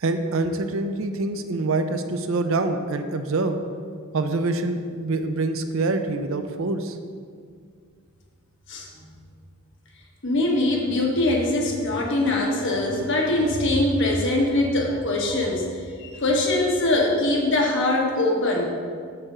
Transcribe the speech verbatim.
And uncertainty things invite us to slow down and observe. Observation b- brings clarity without force. Maybe beauty exists not in answers but in staying present with questions. Questions uh, keep the heart open.